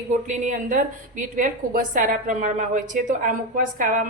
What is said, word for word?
રોટલીની અંદર B twelve ખૂબ જ સારા પ્રમાણમાં હોય છે, તો આ મુખવાસ ખાવા